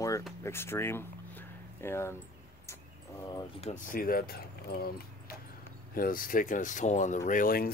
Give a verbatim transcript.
more extreme, and uh, you can see that um, has taken its toll on the railings.